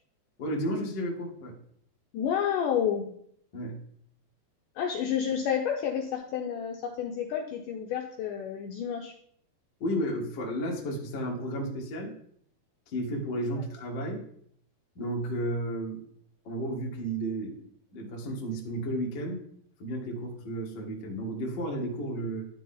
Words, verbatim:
Ouais, le dimanche aussi, il y avait cours. Ouais. Waouh! Ouais. Ah, je, je, je savais pas qu'il y avait certaines, euh, certaines écoles qui étaient ouvertes euh, le dimanche. Oui, mais enfin, là, c'est parce que c'est un programme spécial qui est fait pour les gens qui travaillent. Donc, euh, en gros, vu que les, les personnes sont disponibles que le week-end, il faut bien que les cours soient soient le week-end. Donc, des fois, on a des cours le,